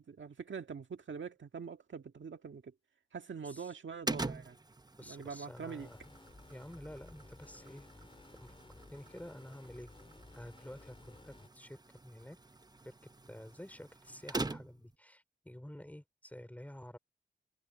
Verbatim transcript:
على فكره انت المفروض خلي بالك تهتم اكتر بالتخطيط اكتر من كده. حاسس الموضوع شويه ضايع يعني. بص يعني بقى بص مع احترامي انا ليك. يا عم لا لا انت بس ايه يعني كده. انا هعمل ايه؟ انا دلوقتي هكونتاكت شركه من هناك، شركه آه، زي شركه السياحه والحاجات دي، يجيبوا لنا ايه زي اللي هي عربية